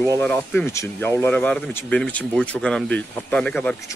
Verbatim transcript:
Yuvalara attığım için, yavrulara verdiğim için benim için boyu çok önemli değil. Hatta ne kadar küçük